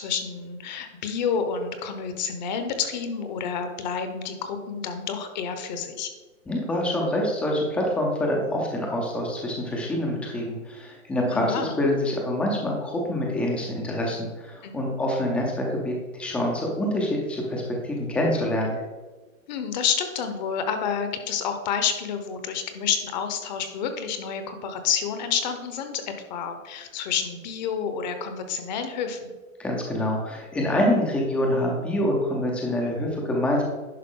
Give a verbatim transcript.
zwischen Bio und konventionellen Betrieben oder bleiben die Gruppen dann doch eher für sich? Ja, du hast schon recht, solche Plattformen fördern oft den Austausch zwischen verschiedenen Betrieben. In der Praxis Ah, bilden sich aber manchmal Gruppen mit ähnlichen Interessen und offene Netzwerke bieten die Chance, unterschiedliche Perspektiven kennenzulernen. hm, das stimmt dann wohl. Aber gibt es auch Beispiele, wo durch gemischten Austausch wirklich neue Kooperationen entstanden sind, etwa zwischen Bio- oder konventionellen Höfen? Ganz genau. In einigen Regionen haben Bio- und konventionelle Höfe gemeinsam